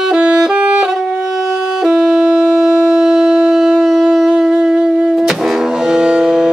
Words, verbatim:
(no speech)